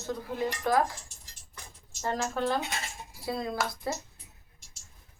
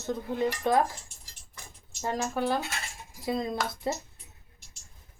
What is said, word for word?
মসুর ফুলের টক রান্না করলাম চিংড়ি মাছতে।